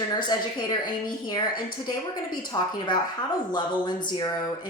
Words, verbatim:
Nurse Educator Amy here, and today we're going to be talking about how to level in Xero in